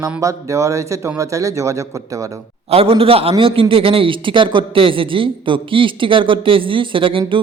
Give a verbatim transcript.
Number দেওয়া রয়েছে, তোমরা চাইলে যোগাযোগ করতে পারো। আর বন্ধুরা আমিও কিন্তু এখানে স্টিকার করতে এসেছি, তো কি স্টিকার করতে এসেছি সেটা কিন্তু